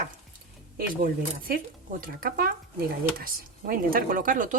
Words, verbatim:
es volver a hacer otra capa de galletas. Voy a intentar colocarlo todo